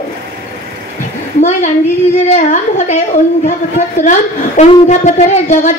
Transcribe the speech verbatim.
মই গান্ধীজীৰে মহোদয় অহিংসা পথত ৰাম অহিংসা পথেৰে জগত